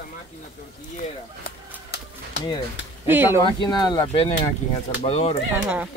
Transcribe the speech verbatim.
Máquina tortillera. Miren, esta máquina la venden aquí en El Salvador. Ajá.